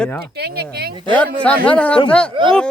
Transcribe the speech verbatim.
เก่งเก่งเก่งซ้ำเถอะซ้ำเถอะ